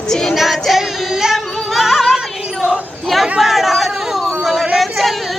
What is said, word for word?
చిన్న చెల్లెమ్మ నిన్ను ఎవడ